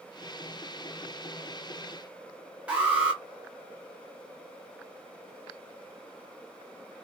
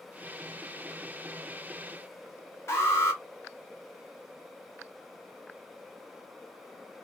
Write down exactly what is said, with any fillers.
(no speech)